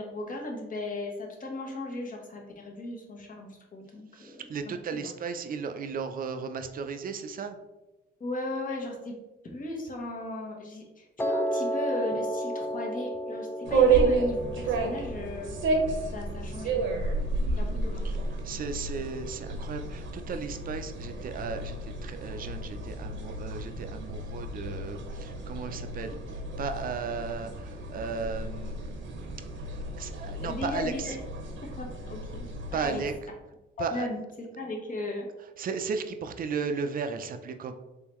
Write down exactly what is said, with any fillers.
regarde, ben, ça a totalement changé. Genre, ça a perdu son charme, je trouve. Donc, euh, Les donc Total voilà. Spice, ils l'ont ils l'ont re- remasterisé, c'est ça? Ouais, ouais, ouais, genre, c'était plus un. j'ai- Tu vois, un petit peu euh, le style trois D. Genre, c'était pas écrit au niveau du personnage. Track euh, six, Ça, ça a changé. Filler. Il y a un peu de changement. C'est c'est- c'est incroyable. Total Spice, j'étais à- j'étais très euh, jeune, j'étais amoureux, euh, j'étais amoureux de... Comment elle s'appelle? Pas... euh, euh, c'est- non, pas Liliane, Alex. Liliane. Ok. Pas Alex. Alec. Pas... Non, c'est ça avec. euh, C'est celle qui portait le, le verre, elle s'appelait comme...